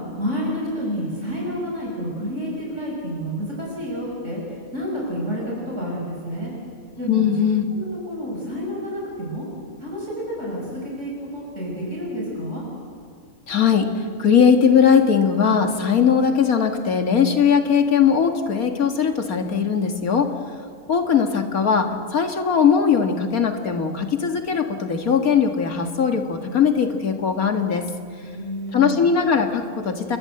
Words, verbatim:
周りの人に才能がないとクリエイティブライティングは難しいよって何度か言われたことがあるんですね。でも自分のところ才能がなくても楽しみながら続けていくことってできるんですか？はい。クリエイティブライティングは才能だけじゃなくて練習や経験も大きく影響するとされているんですよ。多くの作家は最初は思うように書けなくても書き続けることで表現力や発想力を高めていく傾向があるんです。楽しみながら書くこと自体